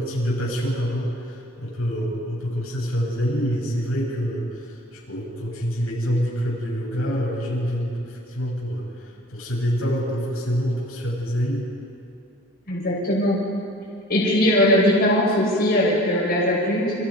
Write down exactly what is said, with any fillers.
type de passion, pardon. On peut, on peut comme ça se faire des amis, et c'est vrai que je, quand tu dis l'exemple du club de yoga, les gens viennent effectivement pour, pour se détendre, pas forcément pour se faire des amis. Exactement. Et puis euh, la différence aussi avec euh, l'âge adulte,